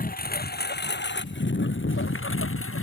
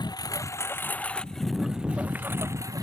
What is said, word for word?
(no speech)